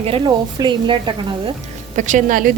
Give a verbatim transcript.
ഭയങ്കര ലോ ഫ്ലെയിമിലിട്ടേക്കണത്. പക്ഷെ എന്നാലും